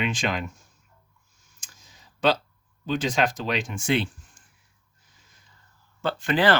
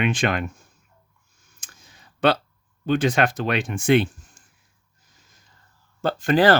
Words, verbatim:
and shine. But we'll just have to wait and see. But for now,